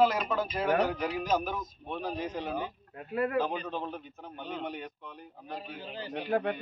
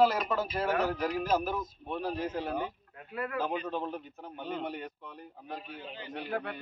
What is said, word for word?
ఏర్పడం చేయడం జరిగింది. అందరూ భోజనం చేసి వెళ్ళండి. డబుల్ టు డబుల్ విత్తనం మళ్ళీ మళ్ళీ వేసుకోవాలి అందరికి.